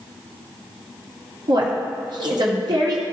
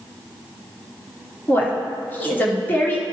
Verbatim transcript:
What? She's a very